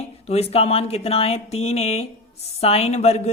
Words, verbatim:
तो इसका मान कितना है, तीन ए साइन वर्ग